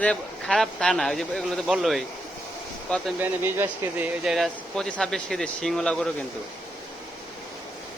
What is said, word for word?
খারাপ তা না, ওই যে এগুলো তো বললোই কত বিশ বাইশ কেজি, ওই যে পঁচিশ ছাব্বিশ কেজি শিংওয়ালা গরু কিন্তু